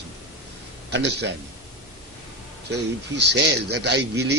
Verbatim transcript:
understanding. So if he says that I believe